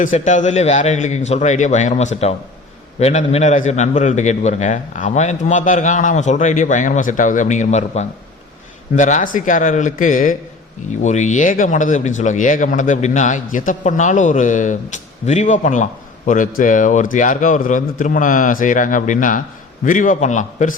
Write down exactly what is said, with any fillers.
Set ஆகுதுலேயே வேற எங்களுக்கு நீங்கள் சொல்கிற ஐடியா பயங்கரமாக செட் ஆகும். வேணா அந்த மீனராசி ஒரு நண்பர்கள்ட்ட கேட்டு பாருங்க, அவன் சும்மா தான் இருக்கான், ஆனால் அவன் சொல்கிற ஐடியா பயங்கரமாக செட் ஆகுது அப்படிங்கிற மாதிரி இருப்பாங்க. இந்த ராசிக்காரர்களுக்கு ஒரு ஏக மனது அப்படின்னு சொல்லுவாங்க. ஏக மனது அப்படின்னா எதை பண்ணாலும் ஒரு விரிவாக பண்ணலாம். ஒரு ஒருத்தர் யாருக்கா ஒருத்தர் வந்து திருமணம் செய்கிறாங்க அப்படின்னா விரிவாக பண்ணலாம், பெருசு